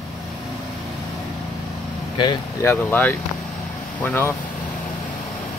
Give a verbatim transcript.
Okay, yeah, the light went off.